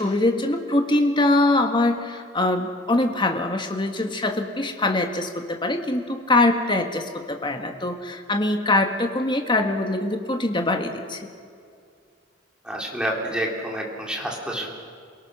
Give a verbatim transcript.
শরীরের জন্য প্রোটিনটা আমার আ অনেক ভালো। আমার শরীরের জ সাথে বেশ ভালো অ্যাডজাস্ট করতে পারে। কিন্তু কার্বটা অ্যাডজাস্ট করতে পারে না। তো আমি কার্বটা কমিয়ে কার্বের বদলে কিন্তু প্রোটিনটা বাড়িয়ে দিচ্ছি। আসলে আপনি যে একদম, একদম স্বাস্থ্য